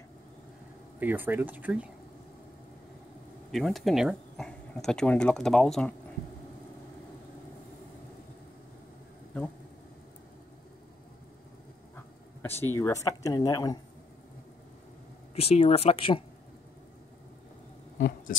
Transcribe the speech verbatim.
Are you afraid of the tree? You don't want to go near it? I thought you wanted to look at the balls on it. No? I see you reflecting in that one. Do you see your reflection? Hmm? This